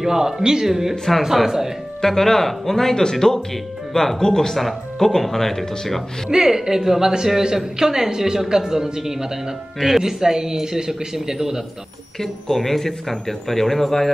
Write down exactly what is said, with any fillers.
はにじゅうさんさいだから同い年同期はごこ下な、ごこも離れてる年が。で、えー、とまた就職、去年就職活動の時期にまたになって、うん、実際に就職してみてどうだった？結構面接官ってやっぱり俺の場合だ